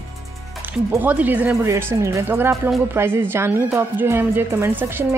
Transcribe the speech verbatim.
बहुत ही reasonable rate से मिल रहे हैं। तो अगर आप लोगों को प्राइसेस जाननी है तो आप जो है मुझे कमेंट सेक्शन में